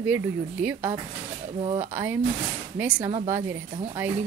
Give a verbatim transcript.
Where do you live? आप I am मैं इस्लामाबाद में रहता हूँ। I live